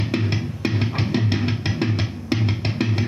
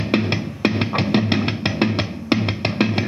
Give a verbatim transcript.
(no speech)